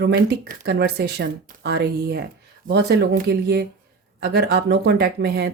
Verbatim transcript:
Romantic conversation आ रही है। बहुत से लोगों के लिए अगर आप नो कांटेक्ट में हैं